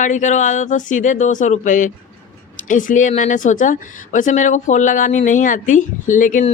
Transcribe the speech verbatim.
गाड़ी करवा दो तो सीधे दो सौ रुपये, इसलिए मैंने सोचा, वैसे मेरे को फ़ोन लगानी नहीं आती लेकिन